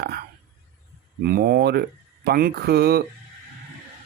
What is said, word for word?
मोर पंख